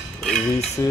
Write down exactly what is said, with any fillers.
Visi